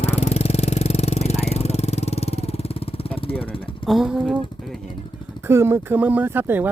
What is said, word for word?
น้ำไม่ไหลมันก็แป๊บเดียวนั่นแหละอ๋อเห็นคือมือคือมือมือซับแต่ว่า